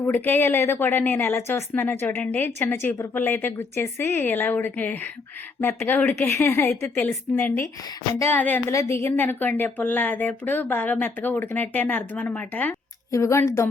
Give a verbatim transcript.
ఉడికాయో లేదో కూడా నేను ఎలా చూస్తున్నానో చూడండి. చిన్న చీపురు పుల్ల అయితే గుచ్చేసి ఎలా ఉడికే మెత్తగా ఉడికాయ అయితే తెలుస్తుందండి. అంటే అది అందులో దిగింది అనుకోండి పుల్ల, అదే ఇప్పుడు బాగా మెత్తగా ఉడికినట్టే అని అర్థం అనమాట. ఇవిగోండి దుంప